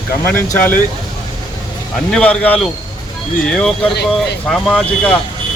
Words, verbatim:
గమనించాలి. అన్ని వర్గాలు, ఇది ఏ ఒక్కరికో సామాజిక